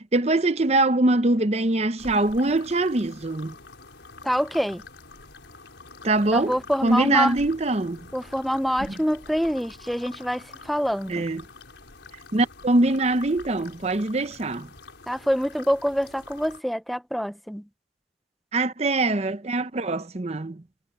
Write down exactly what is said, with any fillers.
Depois, se eu tiver alguma dúvida em achar algum, eu te aviso. Tá ok. Tá bom? Eu vou formar Combinado, uma... então. Vou formar uma ótima playlist e a gente vai se falando. É. Não, combinado, então. Pode deixar. Tá, foi muito bom conversar com você. Até a próxima. Até, até a próxima.